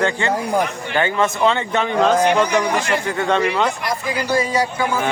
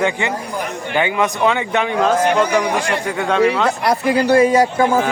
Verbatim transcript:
দেখেন ডাইং মাছ অনেক দামি মাছ, পদ্মা নদীর সবচেয়ে দামি মাছ। আজকে কিন্তু এই একটা মাছ